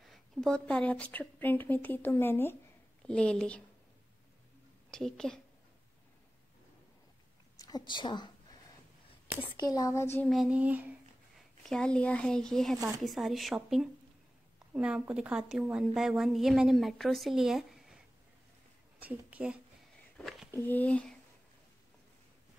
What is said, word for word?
ये बहुत प्यारे एब्स्ट्रैक्ट प्रिंट में थी तो मैंने ले ली। ठीक है, अच्छा इसके अलावा जी मैंने क्या लिया है, ये है बाकी सारी शॉपिंग। मैं आपको दिखाती हूँ वन बाय वन। ये मैंने मेट्रो से लिया है। ठीक है, ये